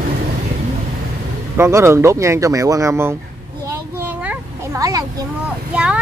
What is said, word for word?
Con có thường đốt nhang cho mẹ Quan Âm không? Dạ nhang á, thì mỗi lần chị mua gió